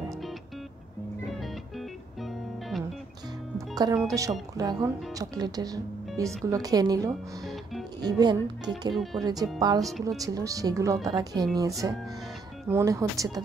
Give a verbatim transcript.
বুকারের মতো সবগুলো এখন চকলেটের পিসগুলো খেয়ে নিল। ইভেন কেকের উপরে যে পার্লসগুলো ছিল সেগুলোও তারা খেয়ে নিয়েছে। মনে হচ্ছে